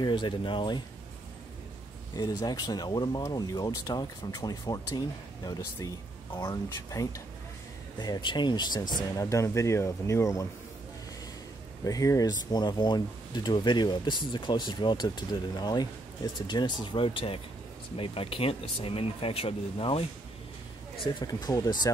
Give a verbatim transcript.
Here is a Denali. It is actually an older model, new old stock from twenty fourteen. Notice the orange paint. They have changed since then. I've done a video of a newer one. But here is one I've wanted to do a video of. This is the closest relative to the Denali. It's the Genesis Roadtech. It's made by Kent, the same manufacturer of the Denali. See if I can pull this out.